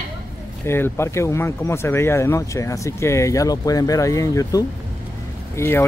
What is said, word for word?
el Parque Guzmán cómo se veía de noche, así que ya lo pueden ver ahí en YouTube. Y